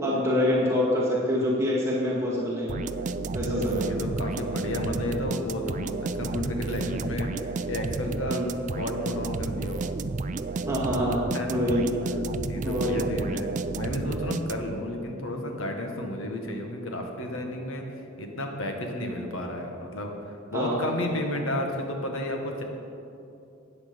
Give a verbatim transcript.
आप drag and drop कर सकते हो जो कि एक्सेल में पॉसिबल नहीं है। ऐसा सब ये तो काफ़ी बढ़िया, मतलब ये तो बहुत कंप्यूटर के लैंग्वेज में एक्सेल का बहुत फॉलो कर दिया। हाँ हाँ हाँ वही ये तो बढ़िया चीज़ है। मैं भी सोच रहा हूँ कर लूँ, लेकिन थोड़ा सा गाइडेंस तो मुझे भी चाहिए क्योंकि ग्राफिक डिजाइनिंग में इतना पैकेज नहीं मिल पा रहा है, मतलब बहुत कम ही पेमेंट है आजकल, तो पता ही आपको।